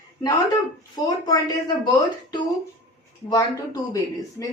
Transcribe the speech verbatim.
Now the fourth point is the birth to one to two babies.